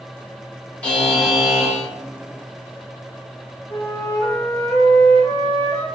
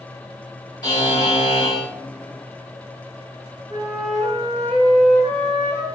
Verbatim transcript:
(no speech)